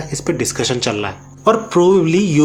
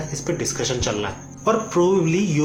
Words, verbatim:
इस पर डिस्कशन चल रहा है और प्रोबेबली